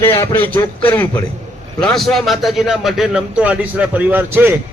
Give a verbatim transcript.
આપણે જોગ કરવી પડે. પ્લાસવા માતાજીના મઢે નમતો આડીસરા પરિવાર છે.